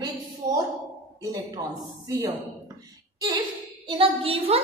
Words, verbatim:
with four electrons. See here. If in a given